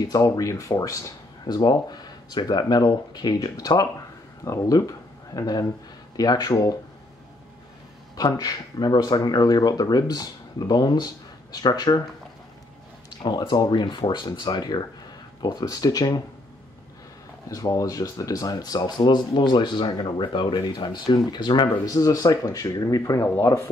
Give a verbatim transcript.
It's all reinforced as well. So we have that metal cage at the top, a little loop, and then the actual punch. Remember I was talking earlier about the ribs, the bones, the structure? Well, it's all reinforced inside here, both with stitching as well as just the design itself. So those, those laces aren't going to rip out anytime soon, because remember, this is a cycling shoe. You're going to be putting a lot of